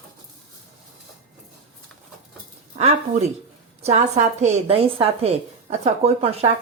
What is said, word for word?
આ પૂરી ચા સાથે, દહીં સાથે અથવા કોઈ પણ શાક